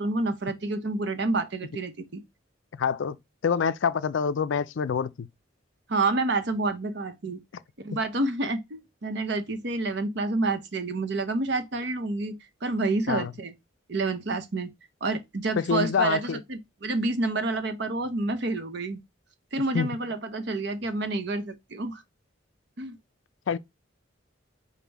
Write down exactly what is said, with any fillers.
उनको नफरत थी क्योंकि हम पूरे टाइम बातें करती रहती थी। हाँ तो तेरे को मैथ्स का पसंद था तो तू मैथ्स में ढोर थी। हाँ मैं मैथ्स में बहुत बेकार थी। एक बार तो मैं मैंने गलती से इलेवेंथ क्लास में मैथ्स ले ली, मुझे लगा मैं शायद कर लूंगी, पर वही सर हाँ थे इलेवेंथ क्लास में। और जब फिर फर्स्ट सीधा वाला जो आके सबसे जब बीस नंबर वाला पेपर हुआ उसमें मैं फेल हो गई। फिर मुझे मेरे को लग- पता चल गया कि अब मैं नहीं कर सकती हूँ।